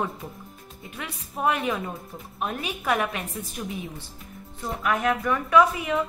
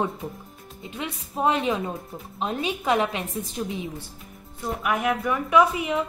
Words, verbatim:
notebook. It will spoil your notebook. Only color pencils to be used. So I have drawn toffee here.